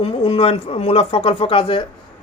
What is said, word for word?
উন্নয়নমূলক প্রকল্প কাজে